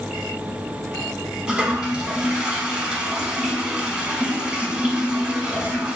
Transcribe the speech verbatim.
(no speech)